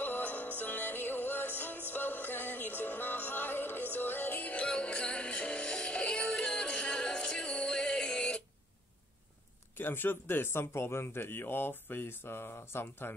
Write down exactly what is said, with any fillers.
So many words unspoken, you took my heart, it's already broken. You don't have to wait. Okay, I'm sure there is some problem that you all face uh, sometimes.